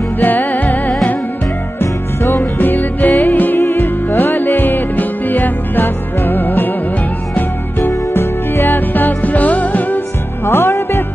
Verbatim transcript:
Som till dig förled mitt hjärtas röst. Hjärtas röst har